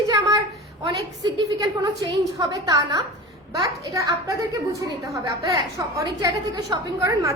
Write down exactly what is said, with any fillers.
যে আমার অনেক সিগনিফিকেন্ট কোনো চেঞ্জ হবে তা না, বাট এটা আপনাদেরকে বুঝে নিতে হবে। আপনারা অনেক জায়গা থেকে শপিং করেন,